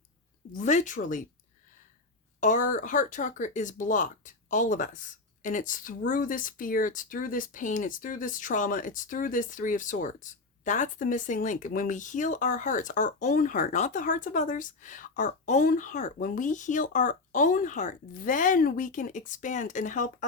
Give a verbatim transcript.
Literally, our heart chakra is blocked, all of us. And it's through this fear, it's through this pain, it's through this trauma, it's through this Three of Swords. That's the missing link. And when we heal our hearts, our own heart, not the hearts of others, our own heart, when we heal our own heart, then we can expand and help